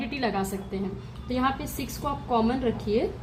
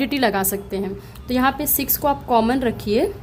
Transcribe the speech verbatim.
लगा सकते हैं। तो यहाँ पे सिक्स को आप कॉमन रखिए